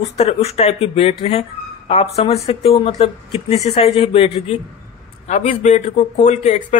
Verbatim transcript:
उस तरह उस टाइप की बैटरी है। आप समझ सकते हो मतलब कितनी सी साइज है बैटरी की। अब इस बैटरी को खोल के एक्सपेरिमेंट